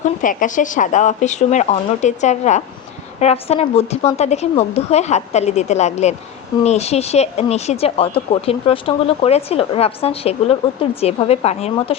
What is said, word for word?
এখন ফ্যাকাশে সাদা অফিস রুমের অন্য টিচাররা রাফসানার বুদ্ধিমত্তা দেখে মুগ্ধ হয়ে হাততালি দিতে লাগলেন। নিশি সে নিশি যে অত কঠিন প্রশ্নগুলো করেছিল, রাফসান সেগুলোর উত্তর যেভাবে পানির মতো